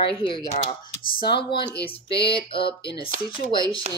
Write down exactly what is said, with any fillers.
Right here, y'all. Someone is fed up in a situation